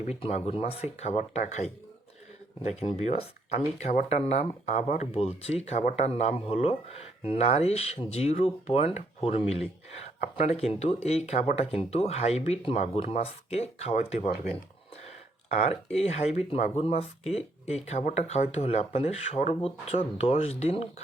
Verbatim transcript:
Bit মাগুর মাছে খাবারটা খাই। দেখেন ভিউয়ার্স, আমি খাবারটার নাম আবার বলছি, খাবারটার নাম হলো নারিশ জিরো পয়েন্ট ফোর মিলি। আপনারা কিন্তু এই খাবারটা কিন্তু হাইব্রিড মাগুর মাছকে খাওয়াইতে পারবেন। আর এই হাইব্রিড মাগুর মাছকে এই খাবারটা খাওয়াইতে হলে আপনাদের সর্বোচ্চ দশ দিন